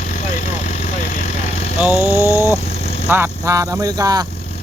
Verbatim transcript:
ไส้นอกไส้อเมริกาโอ้ถาดถาดอเมริกา